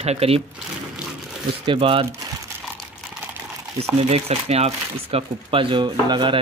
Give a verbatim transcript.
है करीब। उसके बाद इसमें देख सकते हैं आप इसका कुप्पा जो लगा रहा है।